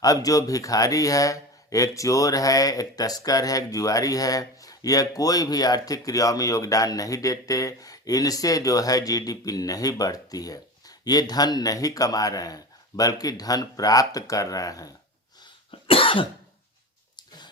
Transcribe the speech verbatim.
अब जो भिखारी है, एक चोर है, एक तस्कर है, एक जुआरी है, यह कोई भी आर्थिक क्रियाओं में योगदान नहीं देते। इनसे जो है जीडीपी नहीं बढ़ती है। ये धन नहीं कमा रहे हैं बल्कि धन प्राप्त कर रहे हैं।